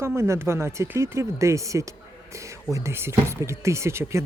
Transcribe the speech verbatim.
на дванадцять літрів, десять, ой, десять, господи, тисяча